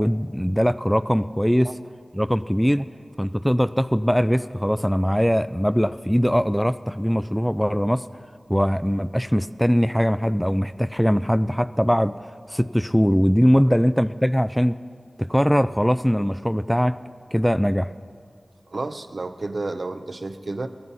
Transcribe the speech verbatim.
ادالك رقم كويس، رقم كبير، فانت تقدر تاخد بقى الريسك. خلاص انا معايا مبلغ في ايدي اقدر افتح بيه مشروع بره مصر، وما بقاش مستني حاجه من حد او محتاج حاجه من حد حتى بعد ست شهور. ودي المده اللي انت محتاجها عشان تقرر خلاص ان المشروع بتاعك كده نجح. خلاص لو كده، لو انت شايف كده